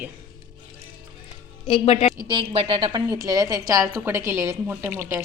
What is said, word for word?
एक बटाटा इथे एक बटाटा पण घेतलेला आहे, ते चार तुकडे केलेले आहेत मोठे मोठे.